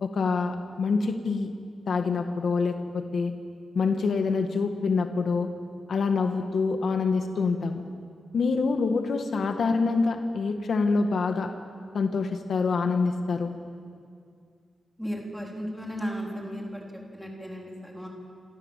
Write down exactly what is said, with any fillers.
ఒక మంచి టీ తాగినప్పుడో, లేకపోతే మంచిగా ఏదైనా జోక్ విన్నప్పుడో, అలా నవ్వుతూ, ఆనందిస్తూ ఉంటాం. మీరు రోజు సాధారణంగా ఏ క్షణంలో బాగా సంతోషిస్తారు, ఆనందిస్తారు? మీరు క్వెషన్స్‌లోనే నా ఆన్సర్ మీరు కూడా చెప్పినట్టేనండి సగం.